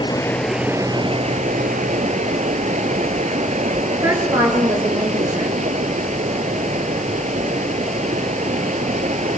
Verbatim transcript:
Press one on the second picture.